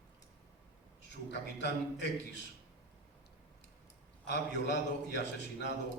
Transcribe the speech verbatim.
su capitán X ha violado y asesinado